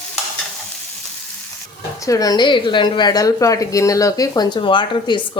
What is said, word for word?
చూడండి ఇట్లాంటి వెడల్పాటి గిన్నెలోకి కొంచెం వాటర్ తీసుకో